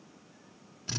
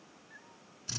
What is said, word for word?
(no speech)